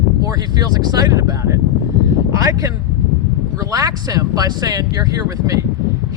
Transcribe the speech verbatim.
or he feels excited about it, I can relax him by saying, you're here with me.